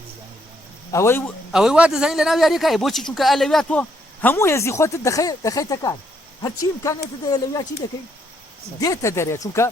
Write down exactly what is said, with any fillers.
ئەوەی ئەوەی وا دەزانین لە ناو یاریەکەیە بۆچی چونکە ئەلەویا تۆ هەموو هێزی خۆتت دەخەیتە کار هەرچی ئیمکانێتت هەیە لەویا چی دەکەی دێتە دەرێ چونکە